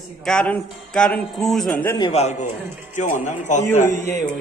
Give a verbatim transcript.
कारण कारण क्रुज भन्छ नेपालको त्यो भन्दा पनि खतरा